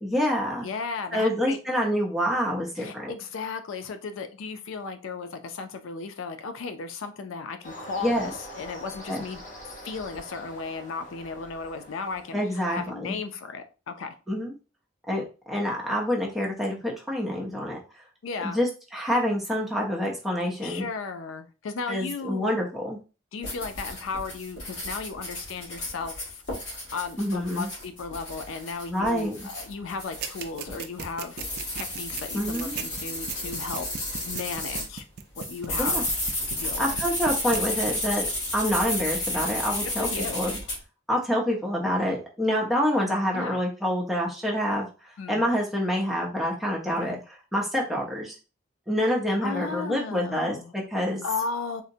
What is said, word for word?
Yeah. Yeah, So, at least hopefully then I knew why I was different. exactly. So did the do you feel like there was, like, a sense of relief? They're like, "Okay, there's something that I can call Yes. this, and it wasn't just me feeling a certain way and not being able to know what it was. Now I can have a Exactly. name for it." Okay. Mhm. And and I I wouldn't have cared if they'd have put twenty names on it. Yeah. Just having some type of explanation Sure. Because now is you wonderful. do you feel like that empowered you? Because now you understand yourself on a Mhm. much deeper level, and now you, Right. uh, you have, like, tools or you have techniques that you can look Mhm. into to help manage what you Yeah. have to deal I've with. come to a point with it that I'm not embarrassed about it. I will Good for tell you. people I'll tell people about it. Now, the only ones I haven't Yeah. really told that I should have, and Mm. my husband may have, but I kinda doubt it, my stepdaughters. None of them have ever lived with us Oh. because Oh.